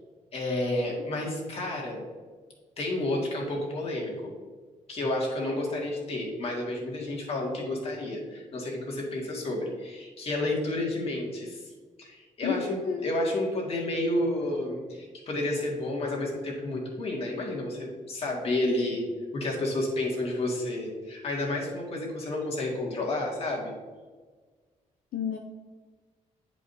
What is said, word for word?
Eh, mas, cara, tem um outro que é um pouco polêmico, que eu acho que eu não gostaria de ter, mas eu vejo muita gente falando que gostaria. Não sei o que você pensa sobre. Que é leitura de mentes. Eu acho, um- eu acho um poder meio que poderia ser bom, mas ao mesmo tempo muito ruim, né? Imagina você saber ali o que as pessoas pensam de você. Ainda mais uma coisa que você não consegue controlar, sabe?